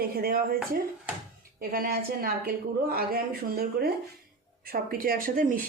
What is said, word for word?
রেখে দেওয়া হয়েছে। এখানে আছে নারকেল কুড়ো। আগে আমি সুন্দর করে সব কিছু একসাথে মিশিয়ে